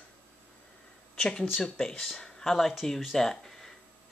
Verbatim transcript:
chicken soup base. I like to use that.